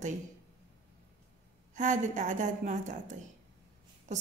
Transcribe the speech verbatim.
هذه الأعداد ما تعطي.